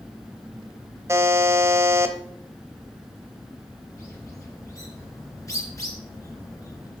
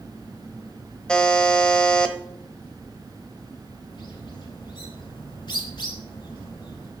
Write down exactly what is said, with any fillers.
(no speech)